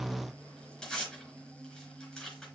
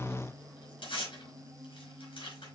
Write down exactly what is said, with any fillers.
(no speech)